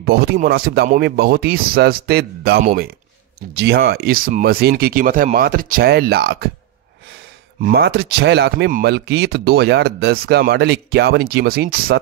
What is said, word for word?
बहुत ही मुनासिब दामों में, बहुत ही सस्ते दामों में। जी हाँ, इस मशीन की कीमत है मात्र छह लाख। मात्र छह लाख में मलकीत दो हज़ार दस का मॉडल इक्यावन इंची मशीन